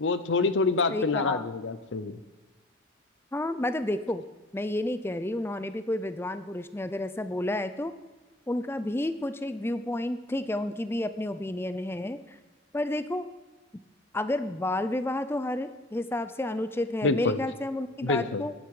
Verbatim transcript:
वो थोड़ी थोड़ी बात पे नाराज हो जाते हैं। हाँ मतलब देखो, मैं ये नहीं कह रही, उन्होंने भी कोई विद्वान पुरुष ने अगर ऐसा बोला है तो उनका भी कुछ एक व्यू पॉइंट ठीक है, उनकी भी अपनी ओपिनियन है। पर देखो अगर बाल विवाह तो हर हिसाब से अनुचित है, मेरे ख्याल से हम उनकी बात को